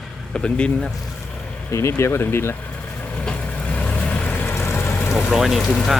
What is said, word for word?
ก็ถึงดินนะครับอีกนิดเดียวก็ถึงดินแล้วหกร้อยนี่คุ้มค่า